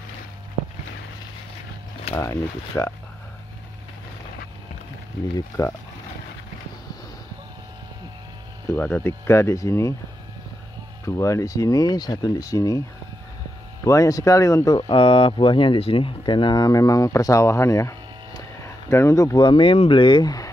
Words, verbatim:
Nah, ini juga. Ini juga. Tuh ada tiga di sini. Dua di sini, satu di sini. Banyak sekali untuk uh, buahnya di sini karena memang persawahan ya. Dan untuk buah memble